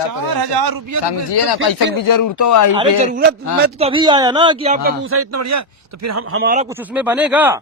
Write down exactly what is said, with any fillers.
चार हजार रुपया समझिए ना, पैसे की जरूरत तो आई। अरे जरूरत मैं तो तभी आया ना कि आपका पूछा इतना बढ़िया, तो फिर हम हमारा कुछ उसमें बनेगा।